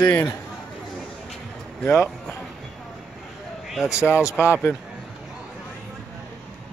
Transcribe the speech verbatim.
Yep, that Sal's popping.